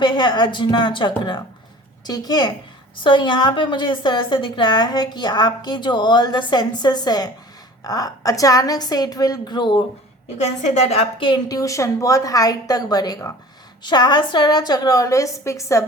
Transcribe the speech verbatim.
पे है अजना चक्र, ठीक है। सो so, यहाँ पे मुझे इस तरह से दिख रहा है कि आपके जो ऑल द सेंसेस है अचानक से it will grow, you can say that आपके इंट्यूशन बहुत हाइट तक बढ़ेगा। सहस्रारा चक्र ऑलवेज स्पीक्स